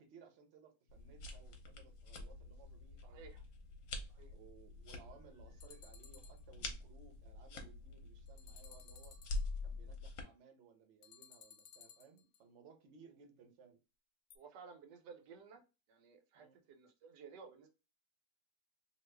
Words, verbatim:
كتير عشان تقدر تفندها وتقدر التغيرات اللي مر بيه. صحيح صحيح. والعوامل اللي اثرت عليه وحتى والكروب يعني العامل الديني اللي بيشتغل معاه ولا هو كان بينجح اعماله ولا بيقللها ولا بتاع فاهم. فالموضوع كبير جدا فعلا. هو فعلا بالنسبه لجيلنا يعني في حته النوستالجيا دي وبالنسبه